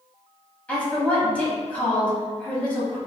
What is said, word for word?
As for what Dick called her little